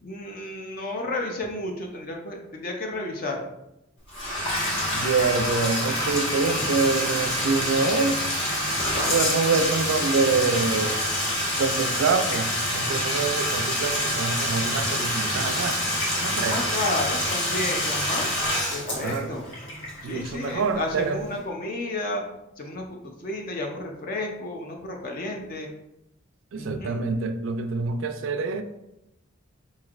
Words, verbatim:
Mm, No revisé mucho, tendría, que- tendría que revisar. Ya, ya, ok, pero, eh, si no, podemos ver en donde, donde trabajo. Yo pongo de ahorita con una película acá. Ah, claro, también, ajá. Perfecto. Sí, Mucho sí, mejor, ¿no? hacemos Pero, una comida, hacemos una cutufita, ya un refresco, unos perros calientes. Ujú. exactamente, lo que tenemos que hacer es